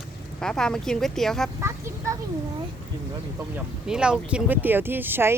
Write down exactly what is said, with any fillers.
ป้าพามากินก๋วยเตี๋ยวครับป้ากินบะหมี่ไหมกินบะหมี่ต้มยำนี่เรากินก๋วยเตี๋ยวที่ใช้